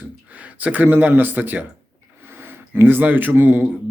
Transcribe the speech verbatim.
Це кримінальна стаття. Не знаю, чому